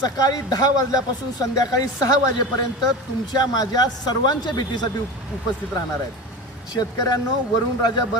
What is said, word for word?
सकाळी दहा वाजल्यापासून संध्याकाळी सहा वाजेपर्यंत तुमच्या माझ्या सर्वांच्या भेटीसाठी उपस्थित राहणार आहेत. शेतकऱ्यांनो, वरुणराजा